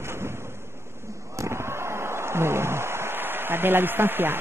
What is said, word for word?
Muy bien. De la distancia